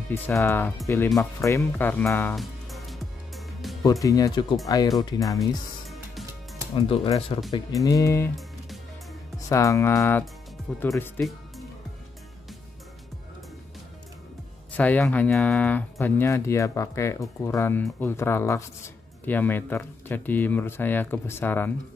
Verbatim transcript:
bisa pilih mag frame karena bodinya cukup aerodinamis. Untuk Razorback ini sangat futuristik. Sayang hanya bannya dia pakai ukuran ultra large diameter, jadi menurut saya kebesaran.